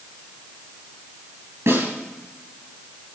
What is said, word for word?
(no speech)